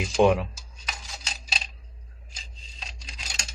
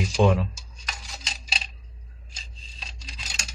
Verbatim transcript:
foram